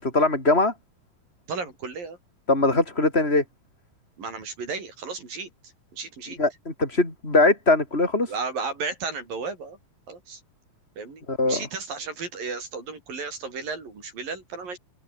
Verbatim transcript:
انت طالع من الجامعه؟ طالع من الكليه اه. طب ما دخلتش كليه تاني ليه؟ ما انا مش بداية، خلاص مشيت مشيت مشيت. لا انت مشيت بعدت عن الكليه خالص. أنا بقى- بعدت عن البوابه اه. خلاص. فاهمني، آه. مشيت يا اسطى عشان في يا اسطى قدام الكليه يا اسطى فيلل ومش فيلل، فانا ماشي.